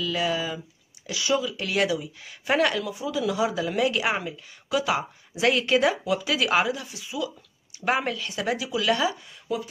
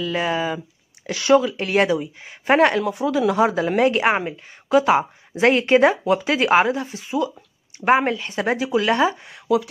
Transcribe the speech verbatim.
الشغل اليدوي. فانا المفروض النهارده لما اجي اعمل قطعه زي كده وابتدي اعرضها في السوق بعمل الحسابات دي كلها وابتدي